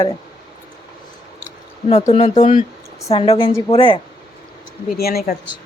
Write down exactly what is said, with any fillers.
নতুন নতুন স্যান্ডো গেঞ্জি পরে বিরিয়ানি খাচ্ছি।